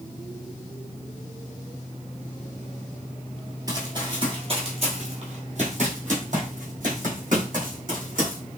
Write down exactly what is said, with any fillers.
(no speech)